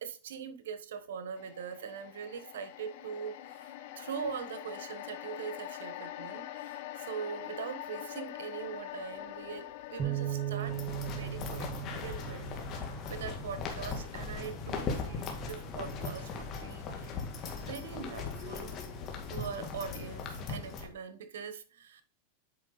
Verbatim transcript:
esteemed guest of honor with us, and I'm really excited to throw all the questions that you guys have shared with me. So, without wasting any more time, we, we will just start very immediately with our podcast. And I really believe this podcast will be very impactful to our audience and everyone, because